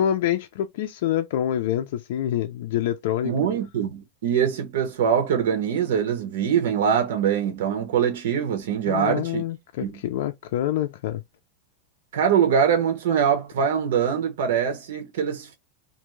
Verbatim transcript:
um ambiente propício, né, para um evento assim de eletrônica. Muito. E esse pessoal que organiza, eles vivem lá também. Então é um coletivo assim de arte. Caraca, que bacana, cara. Cara, o lugar é muito surreal, porque tu vai andando e parece que eles